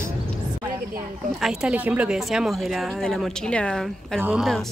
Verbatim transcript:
Ahí está el ejemplo que decíamos de la, de la mochila a los hombros.